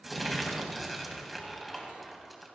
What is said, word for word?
(no speech)